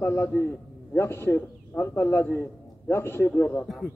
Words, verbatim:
Antalladi, yaxshi, Antalladi, yaxshi bo'ldi.